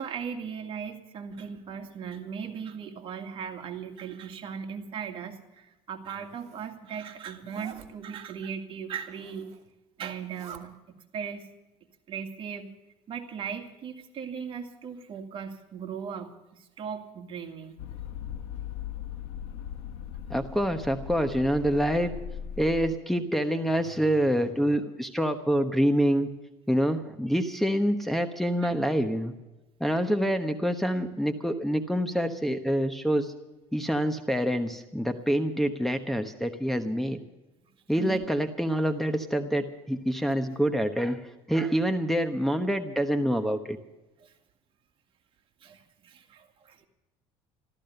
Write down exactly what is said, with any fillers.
I realized something personal. Maybe we all have a little Ishan inside us, a part of us that wants to be creative, free, and uh, express, expressive. But life keeps telling us to focus, grow up, stop dreaming. Of course, of course, you know, the life is keep telling us uh, to stop uh, dreaming, you know. These scenes have changed my life, you know. And also where Nikusam, Niku, Nikum sir say, uh, shows Ishan's parents the painted letters that he has made. He's like collecting all of that stuff that he- Ishan is good at, and he, even their mom dad doesn't know about it.